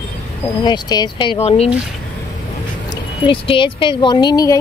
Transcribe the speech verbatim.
stage face बनी नहीं stage face बनी नहीं गई